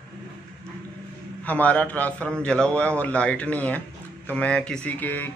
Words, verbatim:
हमारा ट्रांसफार्मर जला हुआ है और लाइट नहीं है, तो मैं किसी के